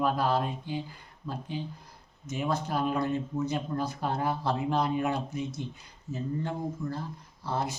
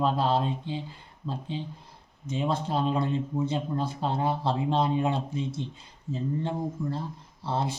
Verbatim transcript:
ಆ ರೀತಿ ಮತ್ತು ದೇವಸ್ಥಾನಗಳಲ್ಲಿ ಪೂಜೆ ಪುನಸ್ಕಾರ ಅಭಿಮಾನಿಗಳ ಪ್ರೀತಿ ಎಲ್ಲವೂ ಕೂಡ ಆ